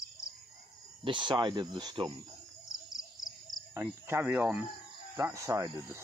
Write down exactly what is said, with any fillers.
this side of the stump and carry on that side of the